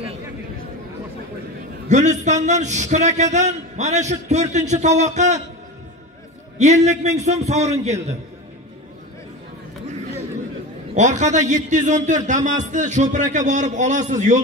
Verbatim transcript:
Gülistondan Shukur akadan mana shu to'rtinchi tovoqqa ellik ming so'm sovrin keldi. Orqada yetti yuz o'n to'rt Damas'ni Sho'pir aka borib olasiz.